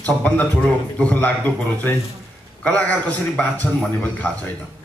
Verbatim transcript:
सबभन्दा ठुलो दुःख लाग्दो कुरो चाहिँ कलाकार कसरी बाँच्छन् भन्ने पनि थाहा छैन।